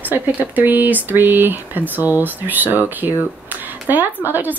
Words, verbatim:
So I picked up these three pencils. They're so cute. They had some other designs